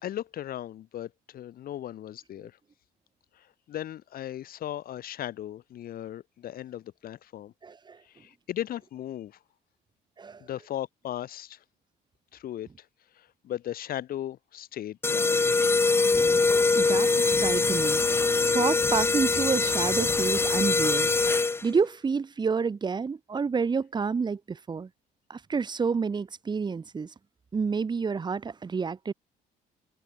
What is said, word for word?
I looked around, but uh, no one was there. Then I saw a shadow near the end of the platform. It did not move. The fog passed through it, but the shadow stayed down. That's frightening. Fog passing through a shadow feels unreal. Did you feel fear again, or were you calm like before? After so many experiences, maybe your heart reacted.